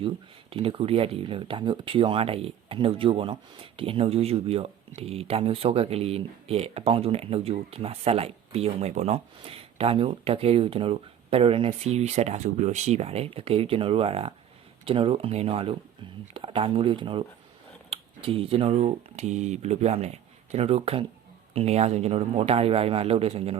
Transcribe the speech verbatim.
you the Korea the Damio Pyonga and no jubono, the no jubio, the Damio Sogakili, a pound no ju, Timasala, Pion Mebono, Damio, Takeru General, better than a series set as Ubro Shibare, Takeru General, General Ngenoalu, Damio General, the General, the Blubiamne, General Neas and General Motari, my loaders and General.